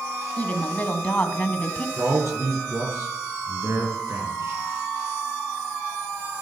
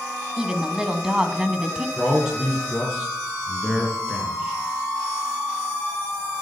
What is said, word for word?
Even the little dogs under the table. Dogs leave dust in their bench.